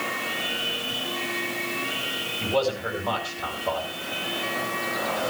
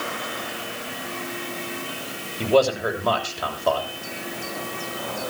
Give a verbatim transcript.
He wasn't hurt much, Tom thought.